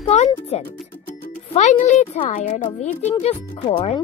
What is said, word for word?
content. Finally tired of eating just corn,